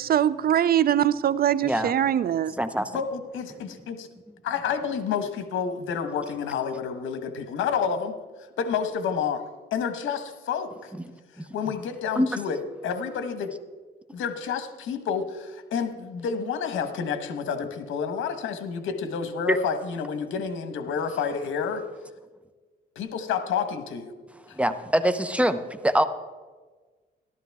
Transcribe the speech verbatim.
so great, and I'm so glad you're yeah. sharing this. Fantastic. Well, it's, it's, it's, I, I believe most people that are working in Hollywood are really good people. Not all of them, but most of them are. And they're just folk. When we get down to it, everybody that, they're just people, and they want to have connection with other people. And a lot of times when you get to those rarefied, you know, when you're getting into rarefied air, people stop talking to you. Yeah, this is true. Oh.